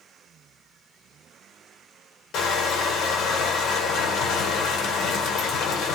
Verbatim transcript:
(no speech)